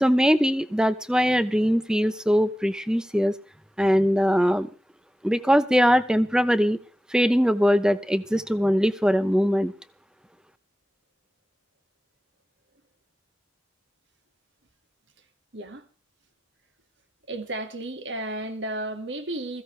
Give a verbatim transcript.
So maybe that's why a dream feels so precious, and uh, because they are temporary, fading a world that exists only for a moment. Yeah, exactly. And uh, maybe